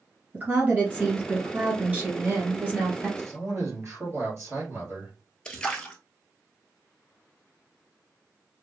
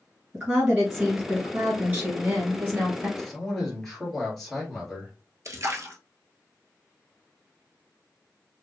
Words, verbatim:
The cloud that had seeped through the cloud when she went in was now fa- Someone is in trouble outside, Mother.